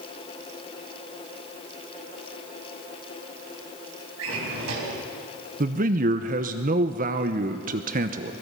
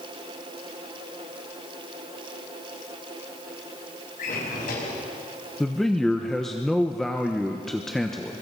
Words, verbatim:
The vineyard has no value to Tantalus.